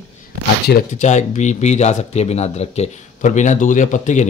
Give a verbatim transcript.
अच्छी लगती, चाय भी पी जा सकती है बिना अदरक के, पर बिना दूध या पत्ती के नहीं